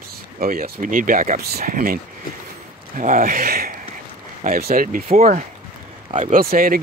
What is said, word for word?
Oh yes, we need backups. I mean, uh, I have said it before. I will say it again.